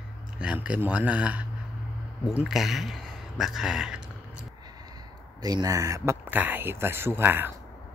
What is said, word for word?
làm cái món bún cá bạc hà. Đây là bắp cải và su hào.